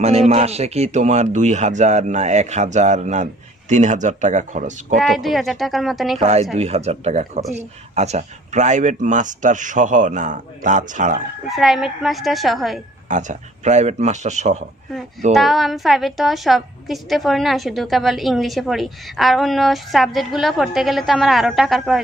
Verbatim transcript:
মানে মাসে কি তোমার দুই হাজার না এক হাজার না তিন হাজার টাকা খরচ? কত? প্রায় দুই হাজার টাকার মতনই খরচ। প্রায় দুই হাজার টাকা খরচ। আচ্ছা, প্রাইভেট মাস্টার সহ না তা ছাড়া? Private master সহই। আচ্ছা, প্রাইভেট মাস্টার সহ। তো তাও আমি প্রাইভেট তো সব কিছুতে পড়ি না, শুধু কেবল ইংলিশে পড়ি। আর অন্য সাবজেক্টগুলো পড়তে গেলে তো আমার আরো টাকার প্রয়োজন।